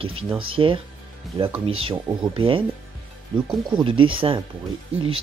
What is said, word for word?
et financière de la Commission européenne, le concours de dessin pourrait illustrer